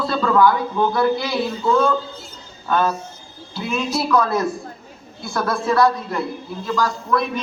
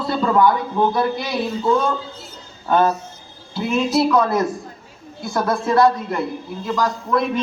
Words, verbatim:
से प्रभावित होकर के इनको ट्रिनिटी कॉलेज की सदस्यता दी गई। इनके पास कोई भी